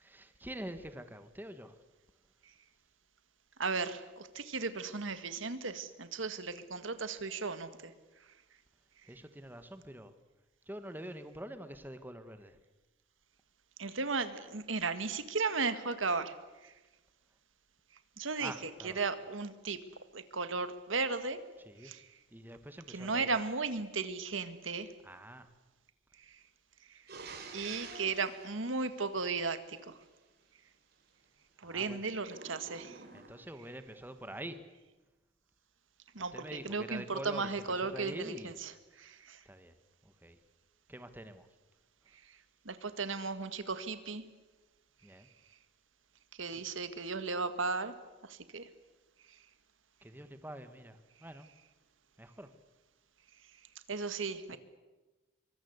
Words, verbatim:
¿Quién es el jefe acá, usted o yo? A ver, ¿usted quiere personas eficientes? Entonces la que contrata soy yo, no usted. Eso tiene razón, pero yo no le veo ningún problema que sea de color verde. El tema, mira, ni siquiera me dejó acabar. Yo Ah, dije que perdón. era un tipo de color verde, Sí. Y después que empezó a no hablar era de... muy inteligente Ah, y que era muy poco didáctico. Por ah, bueno. ende lo rechacé. Entonces hubiera empezado por ahí. No, Usted me porque dijo que creo que era de importa color y más se el empezó a color que la reír y... inteligencia. Está bien, ok. ¿Qué más tenemos? Después tenemos un chico hippie Bien. que dice que Dios le va a pagar, así que Que Dios le pague, mira. Bueno, mejor. eso sí,